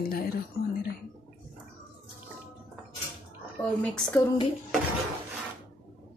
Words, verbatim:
बिस्मिल्लाहिर्रहमानिर्रहीम और मिक्स करूँगी।